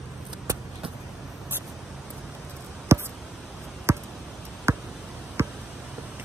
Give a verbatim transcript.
(no speech)